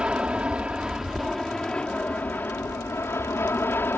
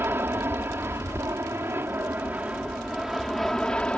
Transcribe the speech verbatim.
(no speech)